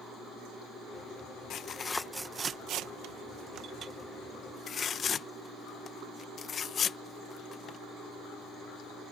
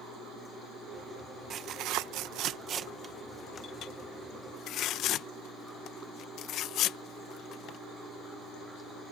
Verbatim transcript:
(no speech)